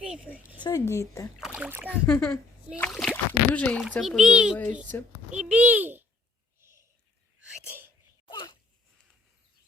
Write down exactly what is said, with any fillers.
Це діти. Дуже їй це подобається. Іди.